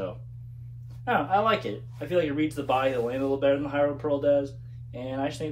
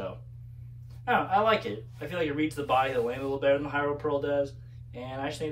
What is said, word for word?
So, I don't know, I like it. I feel like it reads the body of the Lame a little better than the Hyrule Pearl does, and I just think